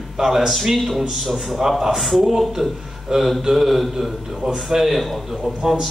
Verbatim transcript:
Par la suite, on ne se fera pas faute euh, de, de, de refaire, de reprendre